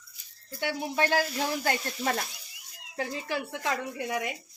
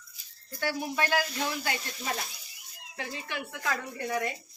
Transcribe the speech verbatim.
तिथं मुंबईला घेऊन जायचं मला, तर मी कंस काढून घेणार आहे.